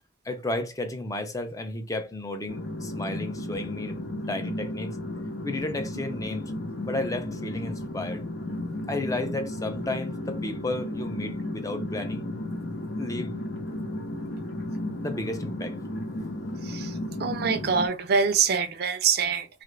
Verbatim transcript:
I tried sketching myself and he kept nodding, smiling, showing me tiny techniques. We didn't exchange names, but I left feeling inspired. I realized that sometimes the people you meet without planning leave the biggest impact. Oh my god, well said, well said.